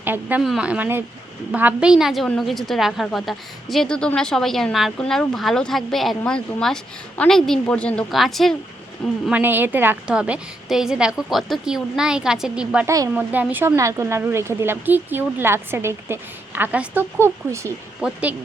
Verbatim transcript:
একদম মানে ভাববেই না যে অন্য কিছুতে রাখার কথা। যেহেতু তোমরা সবাই জানো নারকেল নাড়ু ভালো থাকবে এক মাস দু মাস অনেক দিন পর্যন্ত, কাছের মানে এতে রাখতে হবে। তো এই যে দেখো কত কিউট না এই কাঁচের ডিব্বাটা, এর মধ্যে আমি সব নারকেল নাড়ু রেখে দিলাম। কি কিউট লাগছে দেখতে। আকাশ তো খুব খুশি, প্রত্যেক